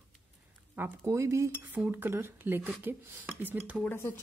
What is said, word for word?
आप कोई भी फूड कलर लेकर के इसमें थोड़ा सा